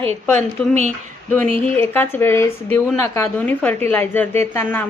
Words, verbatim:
आहेत, पण तुम्ही दोन्हीही एकाच वेळेस देऊ नका. दोन्ही फर्टिलायझर देताना